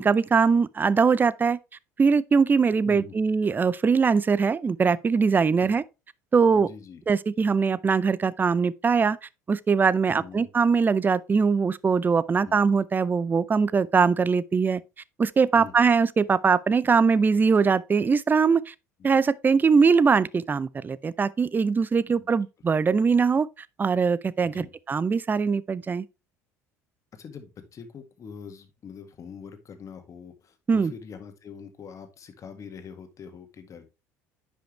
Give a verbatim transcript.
का भी काम आधा हो जाता है। फिर क्योंकि मेरी हुँ। बेटी अ, फ्रीलांसर है, ग्राफ़िक डिज़ाइनर है, तो जी, जी। जैसे कि हमने अपना घर का काम निपटाया, उसके बाद मैं अपने हुँ, काम में लग जाती हूँ, वो उसको जो अपना हुँ, काम होता है वो वो कम क काम कर लेती है। उसके हुँ, पापा हैं, उसके पापा अपने काम में बिज़ी हो जाते हैं। इस तरह हम कह सकते हैं कि मिल-बाँट के काम कर लेते हैं, ताकि एक-दूसरे के ऊपर बर्डन भी ना हो और कहते हैं घर जी। के काम भी सारे निपट जाएँ। अच्छा, जब बच्चे को अ, स मतलब होमवर्क करना हो, तो हुँ। फिर यहाँ से उनको आप सिखा भी रहे होते हो कि घर